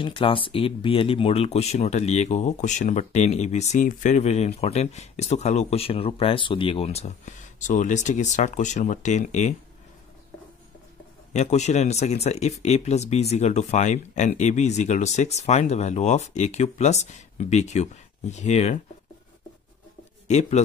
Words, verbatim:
Class eight BLE model क्वेसनबाट लिएको हो। Question number ten ABC भेरी very important. यस्तो खालको क्वेसनहरु प्राय सोधिएको हुन्छ। So let's take start question number ten ए। यहाँ क्वेसन हेर्न सकिन्छ if a plus b is equal to five and ab is equal to six, find the value of a cube plus b cube. Here a plus